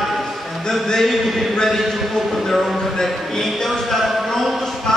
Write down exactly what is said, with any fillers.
And then they will be ready to open their own connect. E então está prontos para